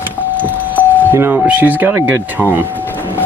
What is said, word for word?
You know, she's got a good tone.